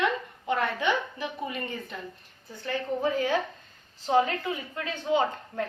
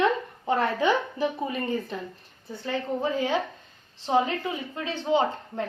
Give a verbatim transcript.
or either the cooling is done. Just like over here, solid to liquid is what?